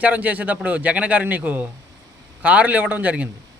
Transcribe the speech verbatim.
ప్రచారం చేసేటప్పుడు జగన్ గారు నీకు కారులు ఇవ్వడం జరిగింది.